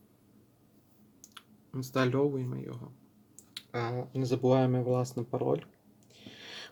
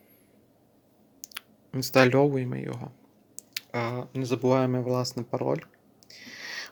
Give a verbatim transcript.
Інстальовуємо його. Не забуваємо власне пароль.